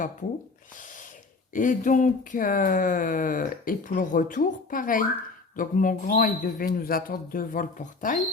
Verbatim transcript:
la peau. Et donc, euh, et pour le retour, pareil. Donc mon grand, il devait nous attendre devant le portail.